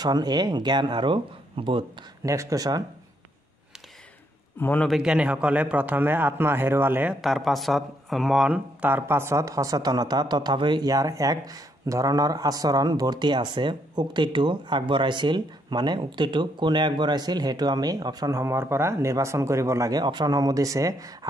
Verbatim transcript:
Option A জ্ঞান আৰু বোধ। নেক্সট কুৱেশ্যন, মনোবিজ্ঞানীসকলে প্ৰথমে আত্মা হেৰুৱালে, তাৰ পাছত মন, তাৰ পাছত সচেতনতা, তথাপি ইয়াৰ এক ধৰণৰ আচৰণ ভৰ্তি আছে। উক্তিটো আগবঢ়াইছিল মানে উক্তিটো কোনে আগবঢ়াইছিল সেইটো আমি অপশ্যনসমূহৰ পৰা নিৰ্বাচন কৰিব লাগে। অপশ্যনসমূহ দিছে